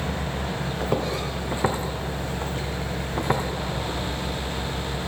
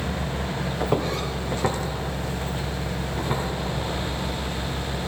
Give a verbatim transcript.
(no speech)